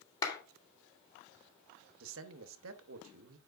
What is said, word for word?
Descending a step or two,